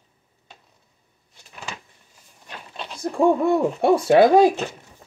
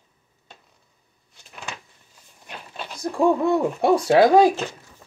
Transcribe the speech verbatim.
This is a cool poster. I like it.